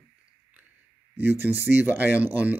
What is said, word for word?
You can see that I am on